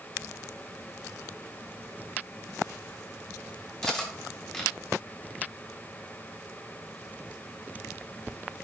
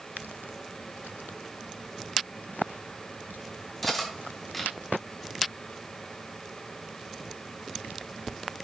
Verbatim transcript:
(no speech)